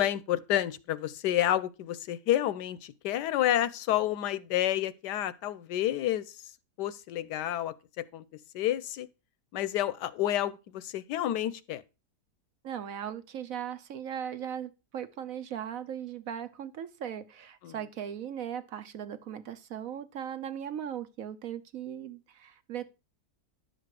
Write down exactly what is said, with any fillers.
é importante para você? É algo que você realmente quer ou é só uma ideia que, ah, talvez fosse legal a se acontecesse, mas é o a ou é algo que você realmente quer? Não, é algo que já, assim, já já foi planejado e vai acontecer. Só Hum. que aí, né, a parte da documentação tá na minha mão, que eu tenho que ver